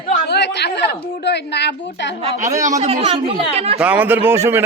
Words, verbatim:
আমাদের মৌসুমী